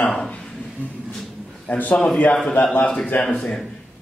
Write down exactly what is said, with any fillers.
And some of you after that last exam are saying,